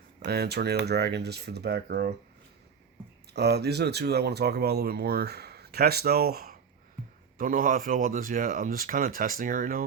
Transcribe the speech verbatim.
and Tornado Dragon just for the back row. Uh, these are the two that I want to talk about a little bit more. Castel, don't know how I feel about this yet. I'm just kind of testing it right now.